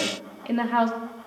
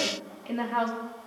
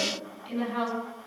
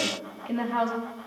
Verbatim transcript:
in the house